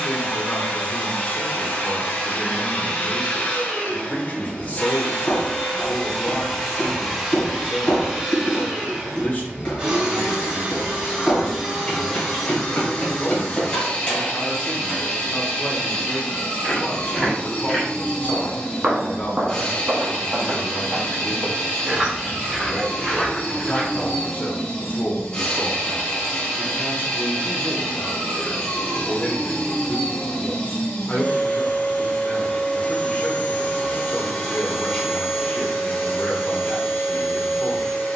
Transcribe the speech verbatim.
Things without their human shapers but within limited places. The creatures with souls, full of life, thinking, discerning, knowing, listening, creating, forcing, and growing. Entire cities have flames radiant, flush, remarkable facades, about planets appearing like windows, streets, walls, tactile facilities controlled from the stars. There's practically no borders out there, or anything but beauty for once. I opened it up, looked down. I took the shutter down, felt the air rushing out of the ship, making rarefied atmosphere getting taller.